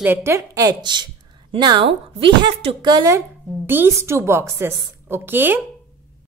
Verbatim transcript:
letter H. Now we have to color these two boxes. Okay.